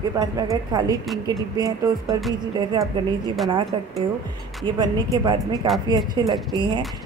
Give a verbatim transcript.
के पास में अगर खाली टीन के डिब्बे हैं तो उस पर भी इसी तरह से आप गणेश जी बना सकते हो। ये बनने के बाद में काफ़ी अच्छे लगते हैं।